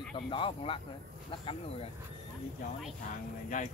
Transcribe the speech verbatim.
Tầm đó con lắc rồi, lắc cánh rồi. Đi chó thằng dây